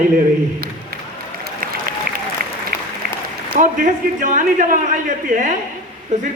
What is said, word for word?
ले रही है और देश की जवानी जब आवाज लेती है तो सिर्फ